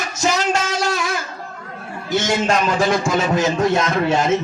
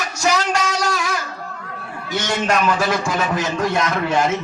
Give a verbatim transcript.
ಚಾಂಡಾಲ ಇಲ್ಲಿಂದ ಮೊದಲು ತೊಲಗು ಎಂದು ಯಾರು ಯಾರಿಗೆ